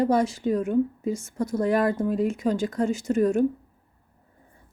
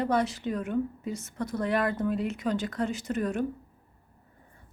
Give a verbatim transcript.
Başlıyorum. Bir spatula yardımıyla ilk önce karıştırıyorum.